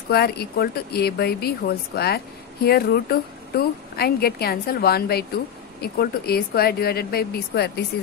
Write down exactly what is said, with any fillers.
square equal to a by b whole square. Here root two and get cancel one by two equal to a square divided by b square. This is